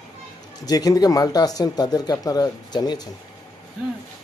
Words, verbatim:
যেখান থেকে মালটা আসছেন তাদেরকে আপনারা জানিয়েছেন? হুম